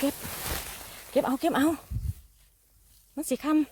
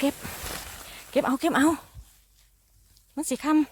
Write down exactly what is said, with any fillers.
เก็บเก็บเอาเก็บเอามันสิค่ำ